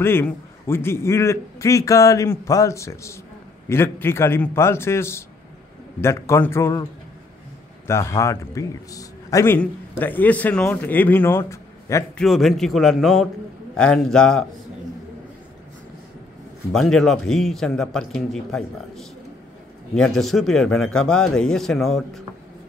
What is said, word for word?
flame with the electrical impulses, electrical impulses that control the heartbeats. I mean, the S A node, A V node, atrioventricular node, and the bundle of His and the Purkinje fibers. Near the superior vena cava, the S A node